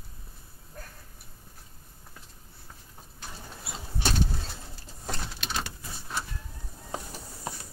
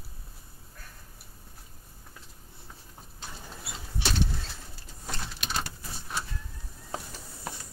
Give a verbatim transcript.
(no speech)